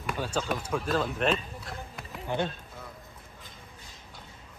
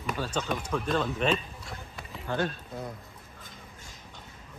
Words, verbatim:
मलाई चक्कर छोडिदिएर भन्छु है अरे